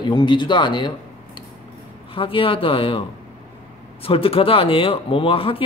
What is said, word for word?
용기주다 아니에요? 하게 하다예요. 설득하다 아니에요? 뭐뭐 하게